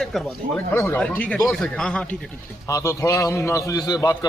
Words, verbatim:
करवा दें। खड़े हो जाओ, ठीक है, दो सेकंड। हाँ हाँ ठीक है ठीक है। हाँ तो थोड़ा हम नासू जी से बात कर